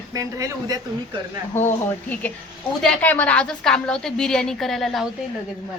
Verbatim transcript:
राहील उद्या तुम्ही करणार. हो हो ठीक आहे. उद्या काय मला आजच काम लावते, बिर्याणी करायला लावते लगेच मला.